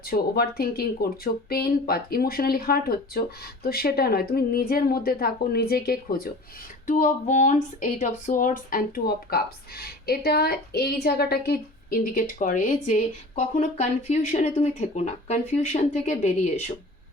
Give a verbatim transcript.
করছো, over thinking করছো, pen পাচ্ছ, ইমোশনালি হার্ট হচ্ছ, তো সেটা নয়। তুমি নিজের মধ্যে থাকো, নিজেকে খোঁজো। Two of wands, eight of swords and two of cups, এটা এই জায়গাটাকে ইন্ডিকেট করে যে কখনো কনফিউশনে তুমি থেকো না, কনফিউশন থেকে বেরিয়ে এসো।